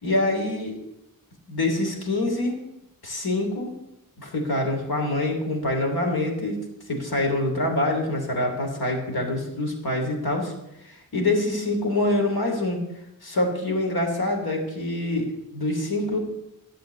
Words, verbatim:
E aí, desses quinze cinco ficaram com a mãe e com o pai novamente, tipo, saíram do trabalho, começaram a passar e cuidar dos, dos pais e tal. E desses cinco morreram mais um. Só que o engraçado é que dos cinco,